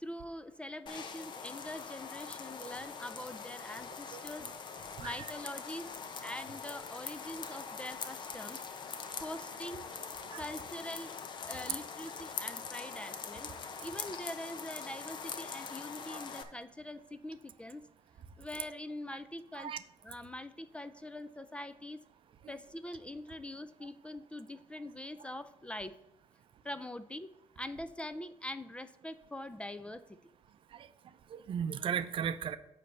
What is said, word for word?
Through celebrations, younger generation learn about their ancestors, mythologies, and the origins of their customs, hosting cultural uh, literacy and pride as well. Even there is a diversity and unity in the cultural significance, where in multicult- uh, multicultural societies, festival introduce people to different ways of life, promoting understanding and respect for diversity. Mm, correct, correct, correct.